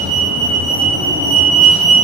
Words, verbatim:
(no speech)